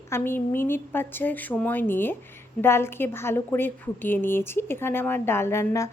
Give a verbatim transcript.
আমি মিনিট পাঁচ ছয়েক সময় নিয়ে ডালকে ভালো করে ফুটিয়ে নিয়েছি। এখানে আমার ডাল রান্না